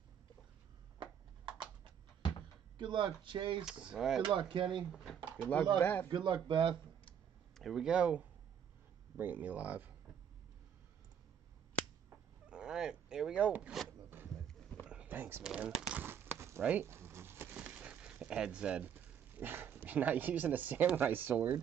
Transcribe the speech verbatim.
Good luck, Chase. All right. Good luck, Kenny. Good luck, Good luck, Beth. Good luck, Beth. Here we go. Bring it me alive. All right, here we go. Thanks, man. Right? Mm-hmm. Ed said, you're not using a samurai sword.